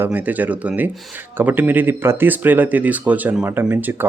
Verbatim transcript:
అయితే జరుగుతుంది. కాబట్టి మీరు ఇది ప్రతి స్ప్రేలో అయితే తీసుకోవచ్చు అనమాట. మంచి